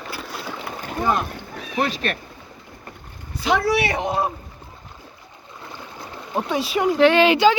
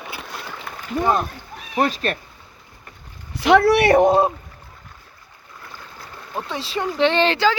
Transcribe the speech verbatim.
야, 보여줄게. 사료예요. 어떤 시험인데? 네, 저기.